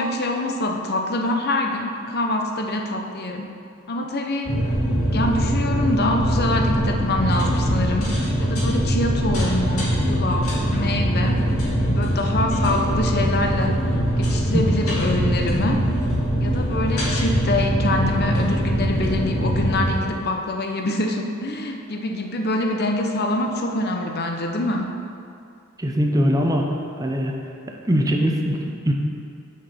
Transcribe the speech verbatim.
bir şey olmasa tatlı ben her gün kahvaltıda bile tatlı yerim. Ama tabii yani düşünüyorum da bu sıralar dikkat etmem lazım sanırım. Ya da böyle chia tohumu, yulaf, meyve böyle daha sağlıklı şeylerle geçiştirebilirim öğünlerimi. Ya da böyle cheat day kendime ödül günleri belirleyip o günlerde gidip baklava yiyebilirim gibi gibi böyle bir denge sağlamak çok önemli bence değil mi? Kesinlikle öyle ama hani ülkemiz